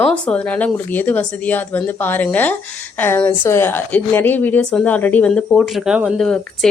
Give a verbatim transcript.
So அதனால் உங்களுக்கு எது வசதியோ அது வந்து பாருங்கள். ஸோ இது நிறைய வீடியோஸ் வந்து ஆல்ரெடி வந்து போட்டிருக்கேன் வந்து